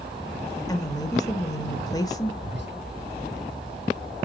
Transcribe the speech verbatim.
And the ladies in waiting would place him